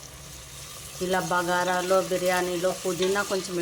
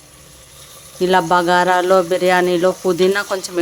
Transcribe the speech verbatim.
ఇలా బగారాలో బిర్యానీలో పుదీనా కొంచెం